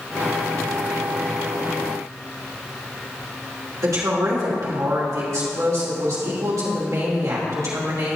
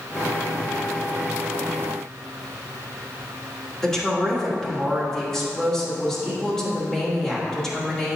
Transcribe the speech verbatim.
The terrific power of the explosive was equal to the maniac determination